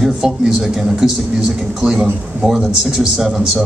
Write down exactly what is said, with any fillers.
hear folk music and acoustic music in Cleveland more than six or seven, so